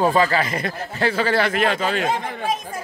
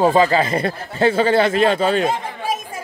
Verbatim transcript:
Fue acá, eso que le hacía todavía.